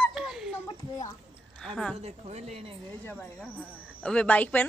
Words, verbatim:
number हाँ देखो ये लेने गए जब आएगा हाँ वे बाइक पे ना